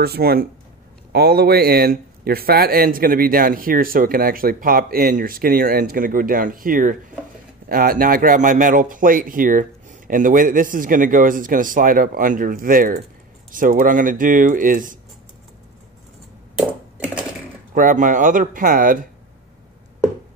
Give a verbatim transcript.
First one all the way in. Your fat end's going to be down here so it can actually pop in. Your skinnier end's going to go down here. Uh, now I grab my metal plate here, and the way that this is going to go is it's going to slide up under there. So what I'm going to do is grab my other pad